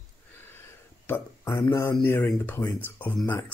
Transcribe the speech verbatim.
But I am now nearing the point of max